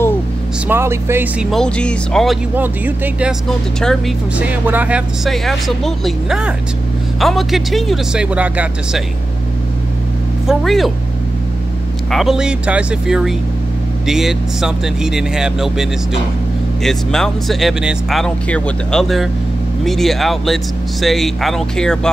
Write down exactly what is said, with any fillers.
smiley face emojis all you want. Do you think that's going to deter me from saying what I have to say? Absolutely not. I'm going to continue to say what I got to say. For real. I believe Tyson Fury did something he didn't have no business doing. It's mountains of evidence. I don't care what the other media outlets say. I don't care about